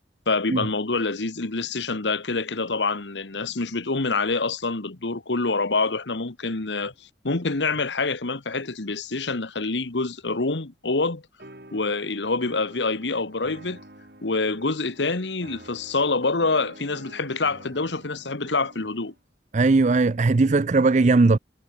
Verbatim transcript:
فبيبقى مم. الموضوع لذيذ. البلاي ستيشن ده كده كده طبعا الناس مش بتقوم من عليه اصلا، بالدور كله ورا بعض. واحنا ممكن ممكن نعمل حاجه كمان في حته البلاي ستيشن، نخليه جزء روم اوض، واللي هو بيبقى في اي بي او برايفت، وجزء تاني في الصاله بره. في ناس بتحب تلعب في الدوشه وفي ناس تحب تلعب في الهدوء. ايوه ايوه، أهي دي فكره بقى جامده.